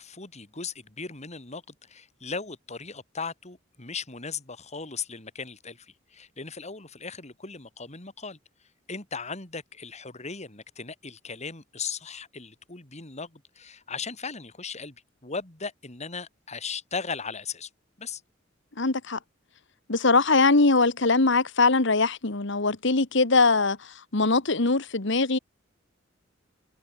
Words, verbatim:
ترفضي جزء كبير من النقد لو الطريقة بتاعته مش مناسبة خالص للمكان اللي اتقال فيه، لأن في الأول وفي الآخر لكل مقام مقال، أنت عندك الحرية إنك تنقي الكلام الصح اللي تقول بيه النقد عشان فعلًا يخش قلبي، وأبدأ إن أنا أشتغل على أساسه، بس. عندك حق. بصراحة يعني هو الكلام معاك فعلًا ريحني ونورت لي كده مناطق نور في دماغي.